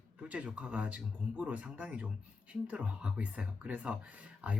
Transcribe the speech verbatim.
둘째 조카가 지금 공부를 상당히 좀 힘들어 하고 있어요. 그래서 아,